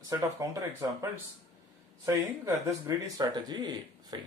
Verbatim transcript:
set of counter examples saying uh, this greedy strategy failed.